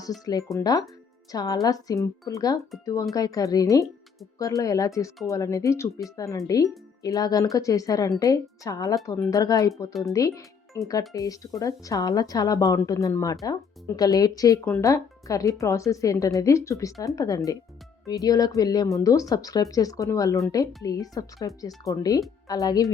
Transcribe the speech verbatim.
Process లేకుండా చాలా సింపుల్గా గుత్తి వంకాయ కర్రీని కుక్కర్లో ఎలా చేసుకోవాలనేది చూపిస్తానండి. ఇలా కనుక చేశారంటే చాలా తొందరగా అయిపోతుంది, ఇంకా టేస్ట్ కూడా చాలా చాలా బాగుంటుందన్నమాట. ఇంకా లేట్ చేయకుండా కర్రీ ప్రాసెస్ ఏంటనేది చూపిస్తాను పదండి. వీడియోలోకి వెళ్ళే ముందు సబ్స్క్రైబ్ చేసుకొని వాళ్ళు ఉంటే ప్లీజ్ సబ్స్క్రైబ్ చేసుకోండి. అలాగే